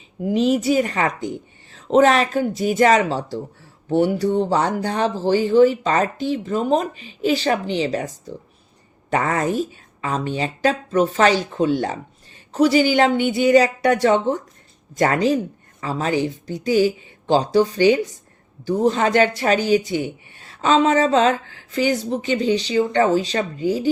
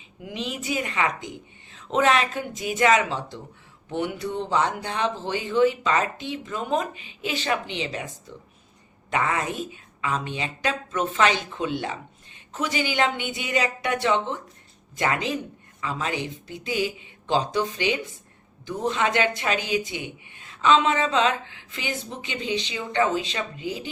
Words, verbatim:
নিজের হাতে। ওরা এখন যে যার মতো বন্ধু বান্ধব, হই হই, পার্টি, ভ্রমণ এসব নিয়ে ব্যস্ত। তাই আমি একটা প্রোফাইল খুললাম, খুঁজে নিলাম নিজের একটা জগৎ। জানেন আমার এফবিতে কত ফ্রেন্ডস? দু হাজার ছাড়িয়েছে। আমার আবার ফেসবুকে ভেসে ওঠা ওইসব রেডি